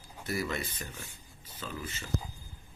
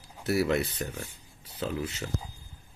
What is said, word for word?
three by seven solution.